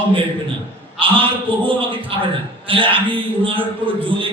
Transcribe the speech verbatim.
মেরবে না, আমার প্রভু আমাকে খাবে না, তাহলে আমি ওনার উপর জ্বলে